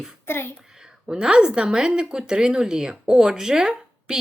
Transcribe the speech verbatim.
Три. У нас в знаменнику три нулі. Отже,